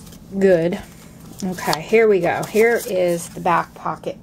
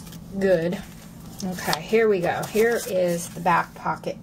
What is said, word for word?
good. Okay, here we go. Here is the back pocket